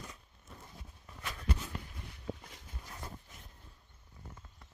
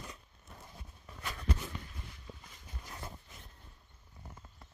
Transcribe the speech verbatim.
(no speech)